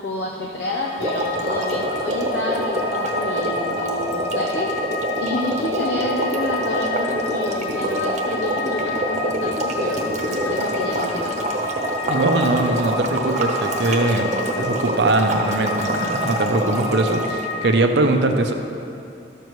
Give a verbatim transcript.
Full afitrada, pero todo bien. Voy a entrar en el mensaje y me gustaría decir que la zona de los No, no, no, no te preocupes, sé que es ocupada normalmente, no te preocupes por eso. Quería preguntarte eso.